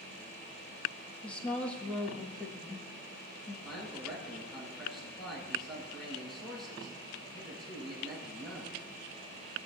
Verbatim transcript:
The smallest road will fit in. Reliable reckoning on fresh supply from subterranean sources. Hitherto, we have met none.